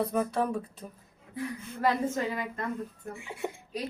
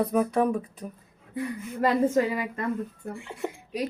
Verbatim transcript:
Yazmaktan bıktım. Ben de söylemekten bıktım.